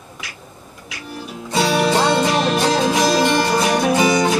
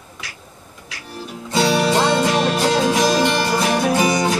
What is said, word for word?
(no speech)